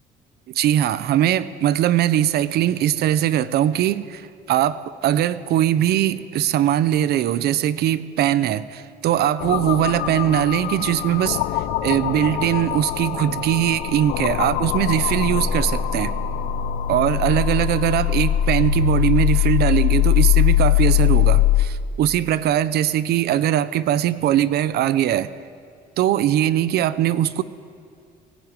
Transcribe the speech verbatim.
जी हाँ, हमें मतलब मैं रिसाइक्लिंग इस तरह से करता हूँ कि आप अगर कोई भी सामान ले रहे हो, जैसे कि पेन है, तो आप वो वो वाला पेन ना लें कि जिसमें बस बिल्ट इन उसकी खुद की ही एक इंक है। आप उसमें रिफिल यूज़ कर सकते हैं। और अलग-अलग अगर आप एक पेन की बॉडी में रिफिल डालेंगे तो इससे भी काफ़ी असर होगा। उसी प्रकार जैसे कि अगर आपके पास एक पॉली बैग आ गया है, तो ये नहीं कि आपने उसको